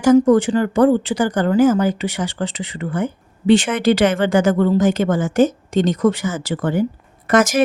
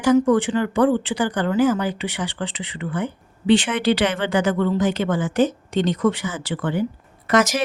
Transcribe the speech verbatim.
প্যাথাং পৌঁছানোর পর উচ্চতার কারণে আমার একটু শ্বাসকষ্ট শুরু হয়। বিষয়টি ড্রাইভার দাদা গুরুং ভাইকে বলাতে তিনি খুব সাহায্য করেন। কাছে